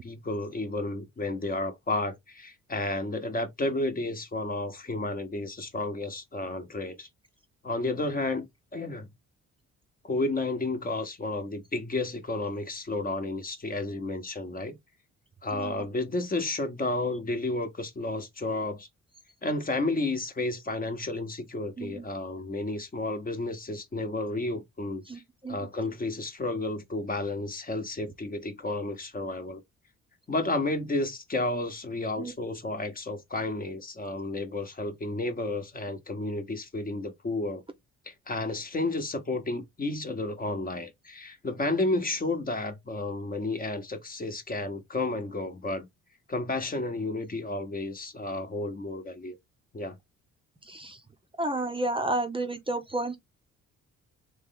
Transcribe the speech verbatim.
people even when they are apart. And that adaptability is one of humanity's strongest uh, traits. On the other hand, COVID nineteen caused one of the biggest economic slowdown in history, as you mentioned, right? Uh, businesses shut down, daily workers lost jobs, and families face financial insecurity. Uh, many small businesses never reopened. Uh, countries struggle to balance health safety with economic survival. But amid this chaos, we also saw acts of kindness, um, neighbors helping neighbors, and communities feeding the poor, and strangers supporting each other online. The pandemic showed that um, money and success can come and go, but compassion and unity always uh, hold more value. Yeah. Uh, yeah, I agree with your point.